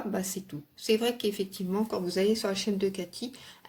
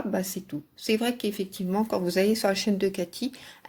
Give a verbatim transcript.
bah c'est tout. C'est vrai qu'effectivement, quand vous allez sur la chaîne de Cathy,